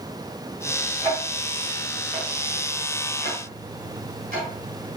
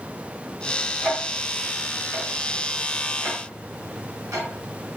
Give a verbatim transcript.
(no speech)